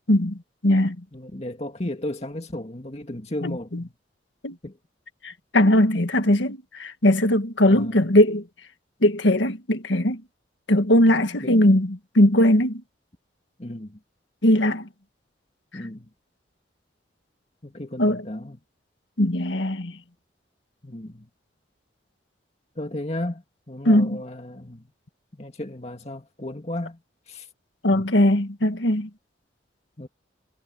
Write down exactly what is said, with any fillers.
Ừ. Dạ. Để có khi để tôi xem cái sổ tôi ghi từng chương một. Cả lời thế thật đấy chứ. Ngày xưa tôi có lúc kiểu À, định định thế đấy, định thế đấy, kiểu ôn lại trước khi định. mình mình quên đấy, Ừ. ghi lại. Ừ. Có khi còn Ờ, tỉnh táo. yeah. Ừ. Thôi thế nhá, hôm Ừ. nào à, nghe chuyện của bà sao cuốn quá. Ok. Ok.